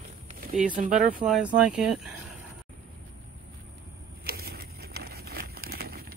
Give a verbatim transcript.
Bees and butterflies like it.